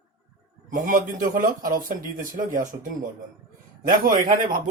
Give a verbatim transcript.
মোহাম্মদ বিন তুগলক, আর option D তে ছিল গিয়াসউদ্দিন বলবন। দেখো এখানে